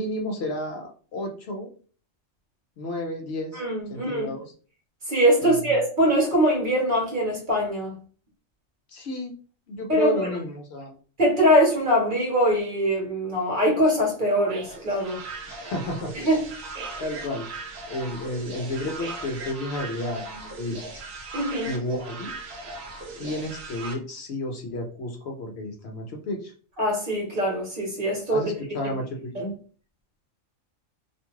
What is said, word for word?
mínimo será ocho, nueve, diez Mm, mm. centígrados. Sí, esto sí Y es. Bueno, es como invierno aquí en España. sí, yo creo Pero lo bueno, mismo, o sea, te traes un abrigo y no, hay cosas peores, claro. tal cual. El, el, el secreto es que estés bien abrigada, como te digo. Y Ujú. de ahí tienes que ir sí o sí a Cusco porque ahí está Machu Picchu. Ah, sí, claro, sí, sí, esto ¿Has escuchado de Machu Picchu? definitivamente.